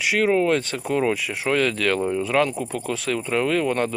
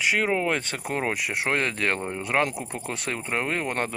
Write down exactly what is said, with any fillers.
підмульчировувати. Коротше, що я роблю? Зранку покосив трави, вона